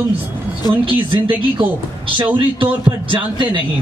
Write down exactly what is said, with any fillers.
तुम उनकी जिंदगी को शऊरी तौर पर जानते नहीं।